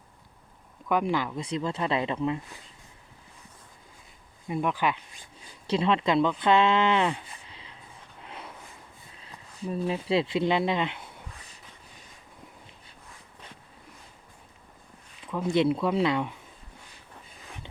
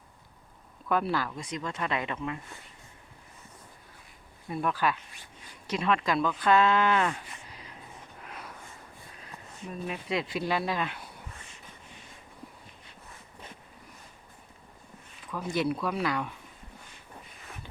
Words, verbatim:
ความหนาวก็สิบ่เท่าใดดอกมั้งเห็นบ่ค่ะกินฮอตกันบ่ค่ะมึงในประเทศฟินแลนด์นะคะความเย็นความหนาว